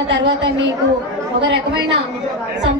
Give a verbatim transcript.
తర్వాత మీకు ఒక రకమైన